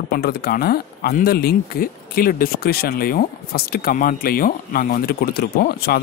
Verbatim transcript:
பண்ணுறதுக்கான அந்த லிங்க்கு கீழே டிஸ்கிரிப்ஷன்லையும் ஃபஸ்ட்டு கமெண்ட்லையும் நாங்கள் வந்துட்டு கொடுத்துருப்போம். ஸோ